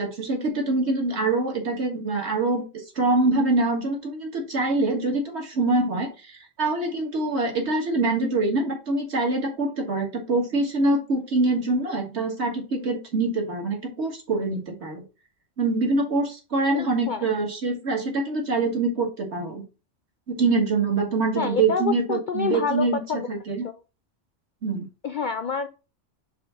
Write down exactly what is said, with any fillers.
আচ্ছা, সেক্ষেত্রে তুমি কিন্তু আরো এটাকে আহ, আরো স্ট্রং ভাবে নেওয়ার জন্য তুমি কিন্তু চাইলে, যদি তোমার সময় হয় তাহলে কিন্তু আহ, এটা আসলে ম্যান্ডেটরি না, বাট তুমি চাইলে এটা করতে পারো, একটা প্রফেশনাল কুকিং এর জন্য একটা সার্টিফিকেট নিতে পারো, মানে একটা কোর্স করে নিতে পারো। উম, বিভিন্ন কোর্স করেন অনেক আচ্ছা। শেফরা, সেটা কিন্তু চাইলে তুমি করতে পারো কুকিং এর জন্য, বা তোমার যদি হ্যাঁ, এটা বেকিং এর অবশ্য তুমি বেকিং ভালো এর কথা ইচ্ছা থাকে। বলেছো। হুম। হ্যাঁ, আমার